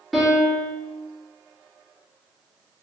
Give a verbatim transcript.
(no speech)